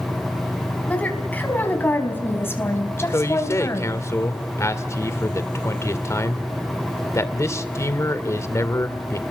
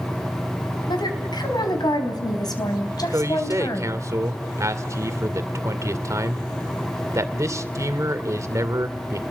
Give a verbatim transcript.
Mother, come around the garden with me this morning. Just so you one say, turn. Council asked T for the twentieth time, that this steamer is never